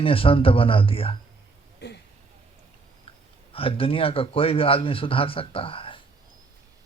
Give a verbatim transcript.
ने संत बना दिया। आज दुनिया का कोई भी आदमी सुधार सकता है?